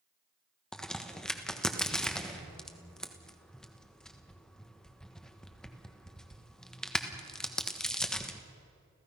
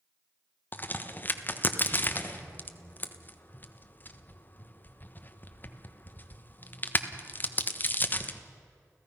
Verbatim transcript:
(no speech)